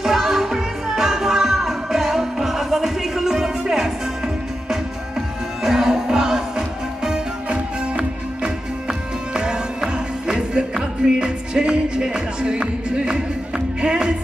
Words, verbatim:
I'm going to take a look upstairs. It's the country that's changing, changing. And it's